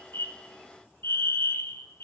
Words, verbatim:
(no speech)